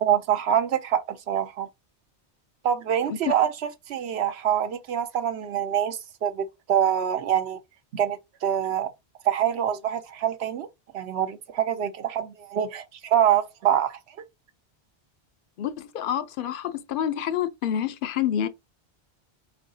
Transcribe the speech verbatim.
اه صح، عندك حق بصراحة. طب انتي بقى شفتي حواليكي مثلا ناس بت يعني كانت في حال وأصبحت في حال تاني؟ يعني مريتي بحاجة زي كده، حد يعني اشتغل على نفسه بقى أحسن؟ بصي اه بصراحة، بس طبعا دي حاجة ما اتمنهاش لحد يعني.